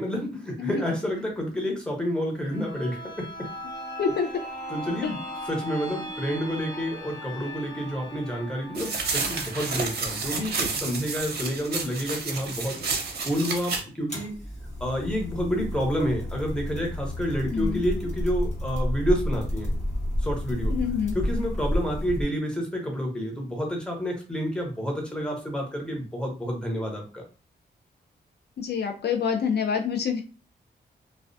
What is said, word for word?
मतलब ऐसा लगता है खुद के लिए एक शॉपिंग मॉल खरीदना पड़ेगा। तो चलिए सच में मतलब ट्रेंड को लेके और कपड़ों को लेके जो आपने जानकारी दी मतलब बहुत ग्रेट था। जो भी समझेगा सुनेगा मतलब लगेगा कि हाँ बहुत कूल हो आप, क्योंकि आ, ये एक बहुत बड़ी प्रॉब्लम है अगर देखा जाए खासकर लड़कियों के लिए, क्योंकि जो वीडियोस बनाती हैं शॉर्ट्स वीडियो, क्योंकि इसमें प्रॉब्लम आती है डेली बेसिस पे कपड़ों के लिए। तो बहुत अच्छा आपने एक्सप्लेन किया, बहुत अच्छा लगा आपसे बात करके, बहुत बहुत धन्यवाद आपका। जी, आपका भी बहुत धन्यवाद मुझे भी